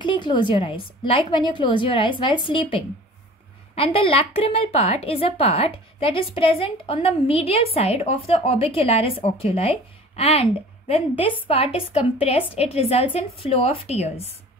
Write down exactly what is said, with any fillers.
close your eyes, like when you close your eyes while sleeping. And the lacrimal part is a part that is present on the medial side of the orbicularis oculi, and when this part is compressed, it results in flow of tears.